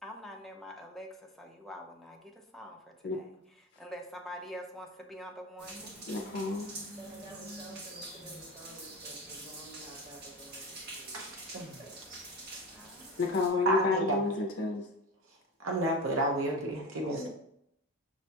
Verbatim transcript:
I'm not near my Alexa, so you all will not get a song for today. No. Unless somebody else wants to be on the one. Okay. Nicole, were you going to listen to us? I'm not, but I will get. Give me a second.